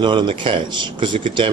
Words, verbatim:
not on the cats because it could damage